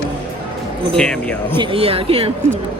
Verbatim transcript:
Cameo. Yeah, cameo.